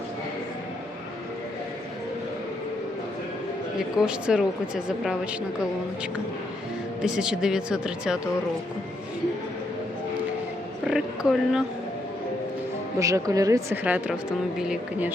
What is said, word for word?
Якого ж це року ця заправочна колоночка? тисяча дев'ятсот тридцятого року. Прикольно. Боже, кольори цих ретро-автомобілів, звісно.